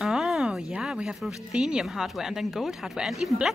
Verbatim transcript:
Oh, yeah, we have ruthenium hardware and then gold hardware and even black